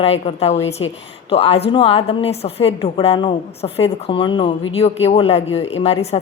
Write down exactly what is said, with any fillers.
Try કરતા હોઈએ છીએ. તો આજનો આ તમને સફેદ ઢોકળાનો સફેદ ખમણનો વિડીયો કેવો લાગ્યો એ મારી સાથે